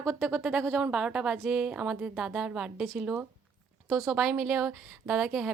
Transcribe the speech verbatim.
করতে করতে দেখো যখন বারোটা বাজে, আমাদের দাদার বার্থডে ছিল, তো সবাই মিলে দাদাকে